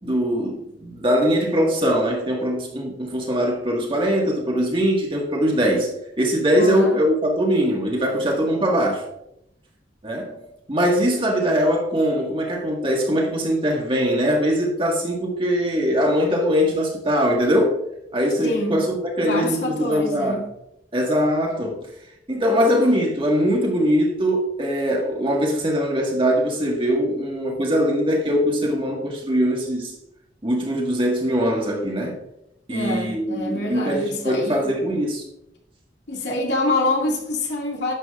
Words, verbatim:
do, da linha de produção, né? Que tem um, produ- um- um funcionário que produz quarenta, outro produz vinte, tem um que produz dez. Esse dez é o, é o fator mínimo, ele vai puxar todo mundo para baixo, né? Mas isso na vida real é como? Como é que acontece? Como é que você intervém, né? Às vezes ele tá assim porque a mãe tá doente no hospital, entendeu? Aí você, quais Sim, são os vários mecanismos que você vai fatores, né? usar? Exato. Então, mas é bonito, é muito bonito. É, uma vez que você entra na universidade, você vê uma coisa linda que é o que o ser humano construiu nesses últimos duzentos mil anos aqui, né? É, é E, e o que a verdade. gente Isso pode aí, fazer com isso. isso aí dá uma longa discussão e vai